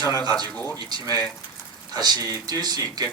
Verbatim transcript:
을 가지고 이 팀에 다시 뛸 수 있게